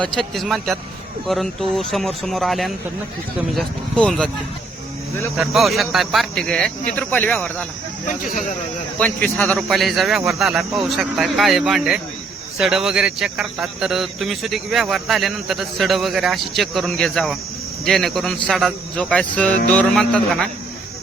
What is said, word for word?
छत्तीस मानतात, परंतु समोर समोर आल्यानंतर नक्कीच कमी जास्त होऊन जाते. तर पाहू शकता पार्टी गाय किती रुपयाला व्यवहार झाला? पंचवीस हजार पंचवीस हजार रुपयाला ह्याचा व्यवहार झाला. पाहू शकताय काय भांडे सड वगैरे चेक करतात, तर तुम्ही सुद्धा व्यवहार झाल्यानंतर सड वगैरे अशी चेक करून घेत जावा, जेणेकरून सडा जो काय स दोर म्हणतात का ना